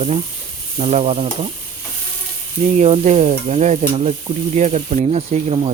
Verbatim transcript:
நல்லா வதங்கட்டும். நீங்கள் வந்து வெங்காயத்தை நல்லா குட்டி குட்டியாக கட் பண்ணிங்கன்னா சீக்கிரமாக